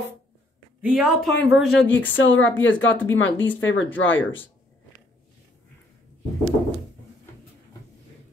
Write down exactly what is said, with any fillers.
the Alpine version of the Accelerap has got to be my least favorite dryers.